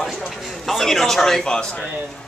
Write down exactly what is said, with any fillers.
How long you know Charlie Foster?